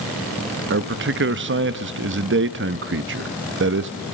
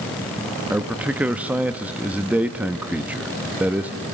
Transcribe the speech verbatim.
Our particular scientist is a daytime creature, that is,